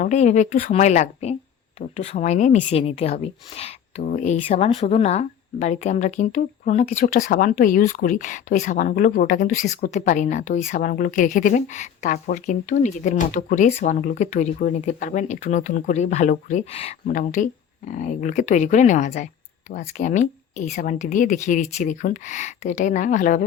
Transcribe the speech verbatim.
তাহলে এইভাবে একটু সময় লাগবে, তো একটু সময় নিয়ে মিশিয়ে নিতে হবে। তো এই সাবান শুধু না, বাড়িতে আমরা কিন্তু কোনো না কিছু একটা সাবান তো ইউজ করি, তো এই সাবানগুলো পুরোটা কিন্তু শেষ করতে পারি না। তো এই সাবানগুলোকে রেখে দেবেন, তারপর কিন্তু নিজেদের মতো করে সাবানগুলোকে তৈরি করে নিতে পারবেন, একটু নতুন করে ভালো করে মোটামুটি এগুলোকে তৈরি করে নেওয়া যায়। তো আজকে আমি এই সাবানটি দিয়ে দেখিয়ে দিচ্ছি, দেখুন। তো এটাই না ভালোভাবে